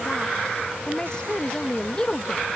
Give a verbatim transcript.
Wow, and my spoons only a little bit.